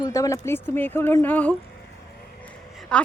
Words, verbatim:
তুলতে হবে না প্লিজ, তুমি এগুলো নাও। আর